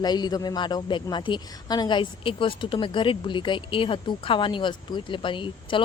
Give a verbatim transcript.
લઈ લીધો મેં મારો બેગમાંથી. અને ગાઈઝ એક વસ્તુ તો મેં ઘરે જ ભૂલી ગઈ, એ હતું ખાવાની વસ્તુ. એટલે પછી ચલો